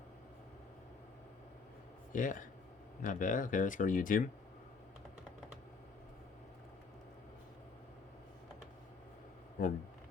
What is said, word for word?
Yeah, not bad. Okay, let's go to YouTube. We're